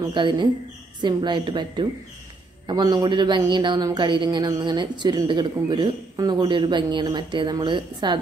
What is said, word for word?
നമുക്കതിന് സിമ്പിളായിട്ട് പറ്റും. അപ്പോൾ ഒന്നും കൂടി ഒരു ഭംഗി ഉണ്ടാവും. നമുക്ക് അടിയിൽ ഇങ്ങനെ ഒന്നിങ്ങനെ ചുരുണ്ട് കിടക്കുമ്പോൾ ഒരു ഒന്നും കൂടി ഒരു ഭംഗിയാണ്. മറ്റേ നമ്മൾ സാധാ